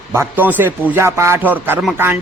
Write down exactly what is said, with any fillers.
भक्तों से पूजा पाठ और कर्मकांड